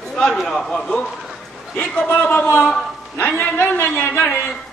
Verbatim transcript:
စပြီးတော့ဟောတော့ဒီကဘာဘာမှာနိုင်ငံနဲ့နိုင်ငံကြတယ်